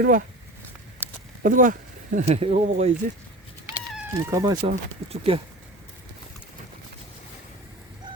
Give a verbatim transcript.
이리 와. 어디 와. 이거 먹어야지. 가만히 있어. 줄게.